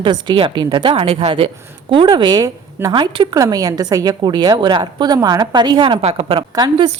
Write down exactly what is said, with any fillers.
திருஷ்டி அப்படின்றது அணுகாது. கூடவே ஞாயிற்றுக்கிழமை என்று செய்யக்கூடிய ஒரு அற்புதமான பரிகாரம் பார்க்க போறோம். கண் திருஷ்டி